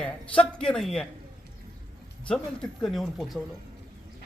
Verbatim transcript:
शक्य नाहीये. जमेल तितकं नेऊन पोचवलं.